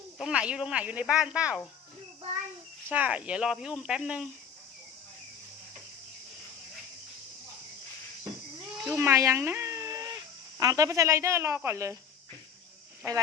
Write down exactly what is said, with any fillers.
ตรงไหนอยู่ตรงไหนอยู่ในบ้านเปล่าอยู่บ้านใช่เดี๋ยวรอพี่อุ้มแป๊บนึงพี่อุ้มมายังนะอ่างเตยไปสไลเดอร์รอก่อนเลย